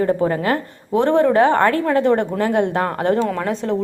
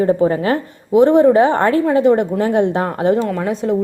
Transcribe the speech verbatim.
விட போகிறேங்க. ஒருவரோட அடிமனதோட குணங்கள் தான், அதாவது உங்கள் மனசில்